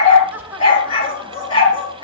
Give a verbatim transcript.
(no speech)